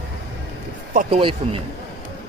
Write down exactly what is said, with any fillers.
Get the fuck away from me.